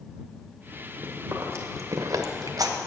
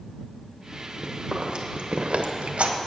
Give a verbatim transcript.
(no speech)